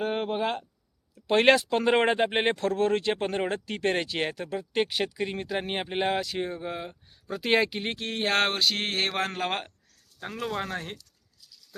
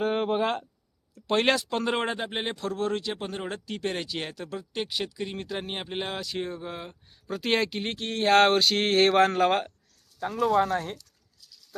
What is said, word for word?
तर बघा पहिल्याच पंधरवड्यात आपल्याला फेब्रुवारीच्या पंधरवड्यात ती पेरायची आहे. तर प्रत्येक शेतकरी मित्रांनी आपल्याला शि प्रतिज्ञा केली की ह्या वर्षी हे वाण लावा, चांगलं वाण आहे.